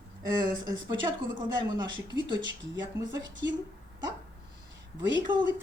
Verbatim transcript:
Спочатку викладаємо наші квіточки, як ми захотіли, так? Виклали